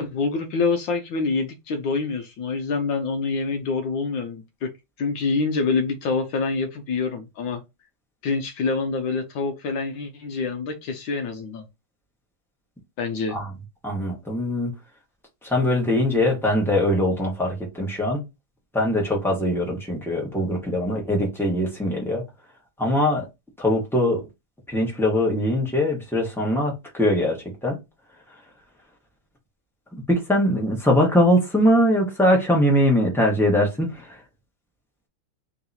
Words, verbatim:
Bulgur pilavı sanki böyle yedikçe doymuyorsun. O yüzden ben onu yemeyi doğru bulmuyorum. Çünkü yiyince böyle bir tava falan yapıp yiyorum. Ama pirinç pilavında böyle tavuk falan yiyince yanında kesiyor en azından. Bence. An- Anladım. Sen böyle deyince ben de öyle olduğunu fark ettim şu an. Ben de çok fazla yiyorum çünkü bulgur pilavını yedikçe yiyesim geliyor. Ama tavuklu pirinç pilavı yiyince bir süre sonra tıkıyor gerçekten. Peki sen sabah kahvaltısı mı yoksa akşam yemeği mi tercih edersin?